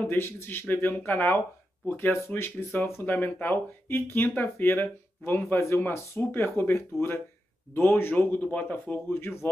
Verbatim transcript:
Não deixe de se inscrever no canal, porque a sua inscrição é fundamental. E quinta-feira vamos fazer uma super cobertura do jogo do Botafogo de volta.